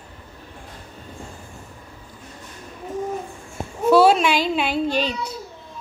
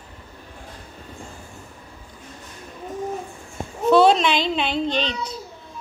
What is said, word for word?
four nine nine eight.